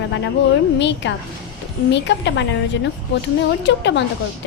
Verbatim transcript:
বানাবো ওর মেকআপ। মেকআপটা বানানোর জন্য প্রথমে ওর চোখটা বন্ধ করতে